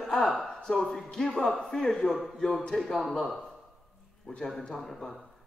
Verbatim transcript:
out. So if you give up fear, you'll, you'll take on love, which I've been talking about